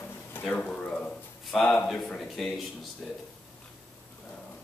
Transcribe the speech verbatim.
there were uh, five different occasions that